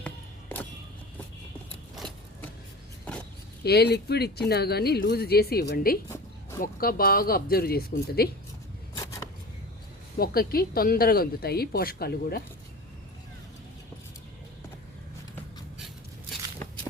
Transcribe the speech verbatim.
ఏ liquid ఇచ్చినా కానీ loose చేసి ఇవ్వండి, మొక్క బాగా అబ్జర్వ్ చేసుకుంటుంది. మొక్కకి తొందరగా అందుతాయి పోషకాలు కూడా.